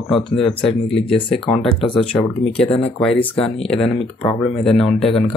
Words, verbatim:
Open అవుతుంది. Website మీద click చేస్తే కాంటాక్ట్ అస్ వచ్చేటప్పటికి మీకు ఏదైనా క్వైరీస్ కానీ ఏదైనా మీకు ప్రాబ్లం ఏదైనా ఉంటే కనుక